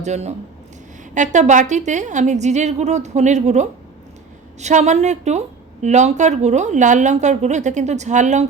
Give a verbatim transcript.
জন্য একটা বাটিতে আমি জিরের গুঁড়ো, ধনের গুঁড়ো, সামান্য একটু লঙ্কার গুঁড়ো, লাল লঙ্কার গুঁড়ো, এটা কিন্তু ঝাল লঙ্কা